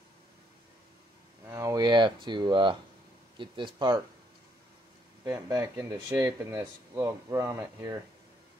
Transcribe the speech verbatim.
Now we have to uh, get this part bent back into shape in this little grommet here.